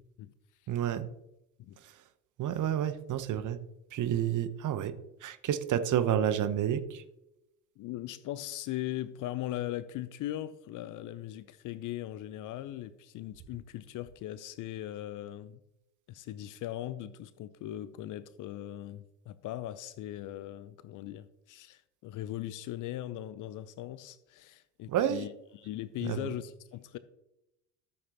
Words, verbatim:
Ouais. Ouais, ouais, ouais. Non, c'est vrai. Puis, ah ouais. Qu'est-ce qui t'attire vers la Jamaïque? Je pense que c'est premièrement la, la culture, la, la musique reggae en général, et puis c'est une, une culture qui est assez, euh, assez différente de tout ce qu'on peut connaître euh, à part, assez, euh, comment dire, révolutionnaire dans, dans un sens. Et puis Ouais. les paysages Euh, aussi sont très